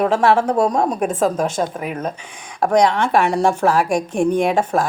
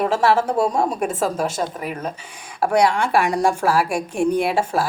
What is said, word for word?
ഇവിടെ നടന്നു പോകുമ്പോൾ നമുക്കൊരു സന്തോഷം അത്രയേ ഉള്ളൂ. അപ്പോൾ ആ കാണുന്ന ഫ്ലാഗ് കെനിയയുടെ ഫ്ലാഗ്